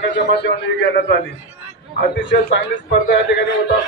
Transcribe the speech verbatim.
माध्यमातून घेण्यात आली. अतिशय चांगली स्पर्धा या ठिकाणी होत